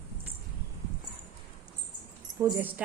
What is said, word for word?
పూజ start.